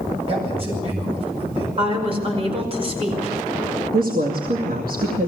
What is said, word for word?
I was unable to speak. This was quick notice because